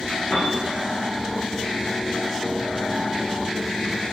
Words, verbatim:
(no speech)